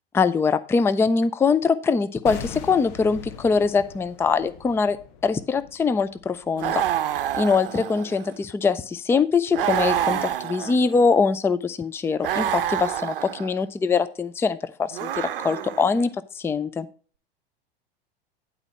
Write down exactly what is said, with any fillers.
Allora, prima di ogni incontro prenditi qualche secondo per un piccolo reset mentale, con una re- respirazione molto profonda. Inoltre, concentrati su gesti semplici come il contatto visivo o un saluto sincero. Infatti, bastano pochi minuti di vera attenzione per far sentire accolto ogni paziente.